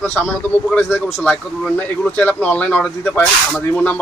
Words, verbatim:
সামান্যতম উপকার এসে থাকে অবশ্যই লাইক করতে পারবেন না। এগুলো চাইলে আপনি অনলাইন অর্ডার দিতে পারেন। আমাদের ইমো নাম্বার